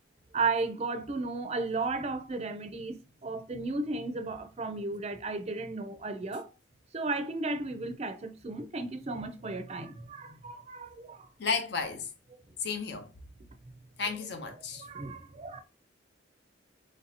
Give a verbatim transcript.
I got to know a lot of the remedies of the new things about from you that I didn't know earlier. So I think that we will catch up soon. Thank you so much for your time. Likewise, same here. Thank you so much.